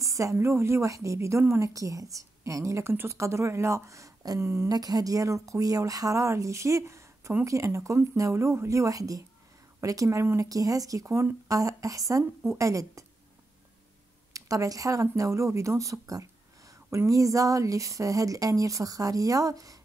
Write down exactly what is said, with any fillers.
تستعملوه لوحده بدون منكهات. يعني الا كنتو تقدروا على النكهه ديالو القويه والحراره اللي فيه فممكن انكم تناولوه لوحده، ولكن مع المنكهات كيكون احسن والذ. بطبيعه الحال غنتناولوه بدون سكر. والميزه اللي في هاد الانيه الفخاريه